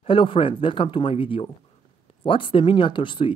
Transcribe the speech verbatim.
Hello friends, welcome to my video. What's the miniature suite?